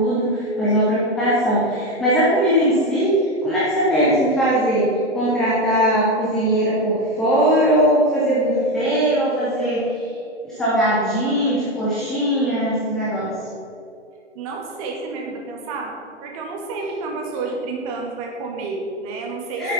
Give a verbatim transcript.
tudo, mas é uma preocupação. Mas a comida em si, como é que você pensa em fazer? Contratar cozinheira por fora ou fazer buffet ou fazer salgadinho, tipo coxinha, esses negócios? Não sei se me ajuda a pensar, porque eu não sei o que uma pessoa de trinta anos vai comer, né? Eu não sei se